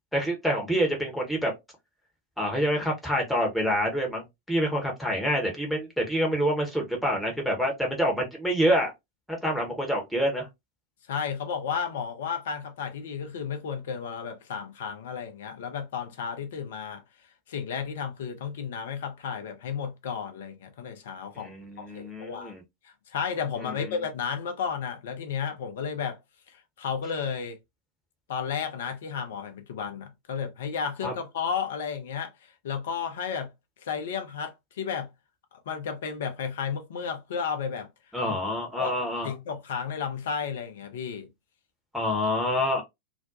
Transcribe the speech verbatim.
แต่คือแต่ของพี่จะเป็นคนที่แบบอ่าเขาจะไม่ขับถ่ายตลอดเวลาด้วยมั้งพี่เป็นคนขับถ่ายง่ายแต่พี่ไม่แต่พี่ก็ไม่รู้ว่ามันสุดหรือเปล่านะคือแบบว่าแต่มันจะออกมันไม่เยอะอะถ้าตามหลักมันควรจะออกเยอะนะใช่เขาบอกว่าหมอบอกว่าการขับถ่ายที่ดีก็คือไม่ควรเกินวันละแบบสามครั้งอะไรอย่างเงี้ยแล้วแบบตอนเช้าที่ตื่นมาสิ่งแรกที่ทำคือต้องกินน้ำให้ขับถ่ายแบบให้หมดก่อนอะไรอย่างเงี้ยตั้งแต่เช้าขออืงของเด็กเมื่อวานมใช่แต่ผมอืมันไม่เป็นแบบมนั้นเมื่อก่อนอ่ะแล้วทีเนี้ยผมก็เลยแบบเขาก็เลยตอนแรกนะที่หาหมอแผนปัจจุบันอ่ะก็แบบให้ยาเคคลือบรับกระเพาะอะไรอย่างเงี้ยแล้วก็ให้แบบไซเลียมฮัทที่แบบมันจะเป็นแบบคล้ายๆเมือกๆเพื่อเอาไปแบบอ๋อตอ๋อรวจอ๋อสิ่งตกค้างในลำไส้อะไรอย่างเงี้ยพี่อ๋อ